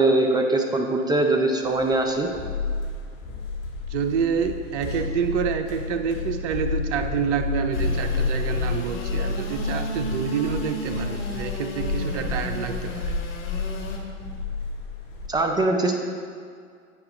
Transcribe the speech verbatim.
কয়েকটা স্পট ঘুরতে যদি সময় নিয়ে আসি। যদি এক এক দিন করে এক একটা দেখিস তাহলে তো চার দিন লাগবে, আমি যে চারটা জায়গার নাম বলছি। আর যদি চাস তো দুই দিনেও দেখতে পারিস, এক্ষেত্রে কিছুটা টায়ার্ড লাগতে পারে। চার দিনের চেষ্টা